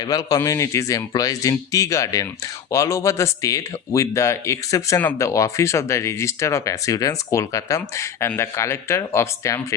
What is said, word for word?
tribal communities employed in tea garden all over the state with the exception of the office of the Register of Assurance, Kolkata, and the collector of stamp